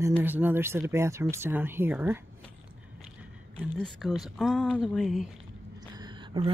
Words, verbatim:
Then there's another set of bathrooms down here. And this goes all the way